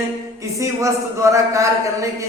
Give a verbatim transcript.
किसी वस्तु द्वारा कार्य करने के